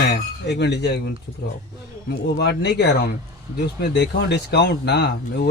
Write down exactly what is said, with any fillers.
एक मिनट लीजिए, एक मिनट चुप रहो। वो बात नहीं कह रहा हूँ मैं, जो उसमें देखा हूँ डिस्काउंट ना, मैं